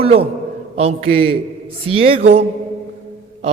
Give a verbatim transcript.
Pablo, aunque ciego,